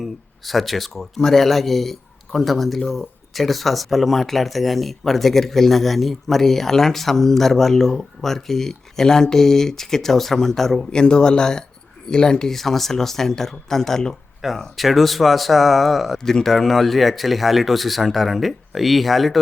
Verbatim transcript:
Search చేసుకోవచ్చు. మరి అలాగే కొంతమందిలో చెడు శ్వాస వాళ్ళు మాట్లాడితే కానీ వారి దగ్గరికి వెళ్ళినా కానీ మరి అలాంటి సందర్భాల్లో వారికి ఎలాంటి చికిత్స అవసరం అంటారు? ఎందువల్ల ఇలాంటి సమస్యలు వస్తాయంటారు దంతాల్లో? చెడు శ్వాస దీని టర్మినాలజీ యాక్చువల్లీ హాలిటోసిస్ అంటారండి. ఈ హాలిటో